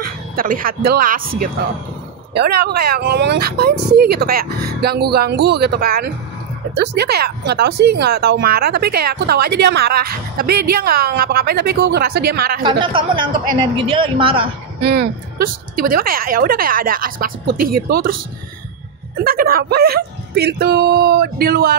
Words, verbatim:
terlihat jelas gitu. Ya udah aku kayak ngomong ngapain sih gitu, kayak ganggu-ganggu gitu kan. Terus dia kayak nggak tahu sih, nggak tahu marah, tapi kayak aku tahu aja dia marah, tapi dia nggak ngapa-ngapain, tapi aku ngerasa dia marah karena gitu. Kamu nangkep energi dia lagi marah. Hmm. Terus tiba-tiba kayak ya udah kayak ada asap-asap putih gitu, terus entah kenapa ya pintu di luar